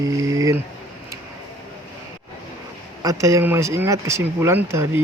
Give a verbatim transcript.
Ada yang masih ingat kesimpulan dari